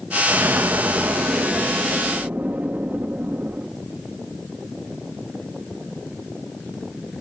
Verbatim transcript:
(no speech)